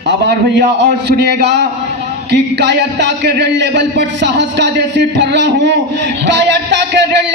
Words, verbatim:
अब और भैया और सुनिएगा कि कायरता के रेड लेवल पर साहस का जैसे ठर्रा हूँ, कायरता के रेड